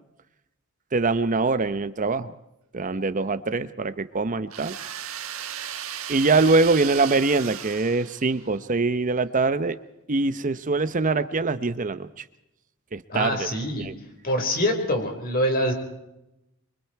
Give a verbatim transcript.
te dan una hora en el trabajo. Te dan de dos a tres para que comas y tal. Y ya luego viene la merienda, que es cinco o seis de la tarde, y se suele cenar aquí a las diez de la noche, que es Ah, tarde sí. también. Por cierto, lo de las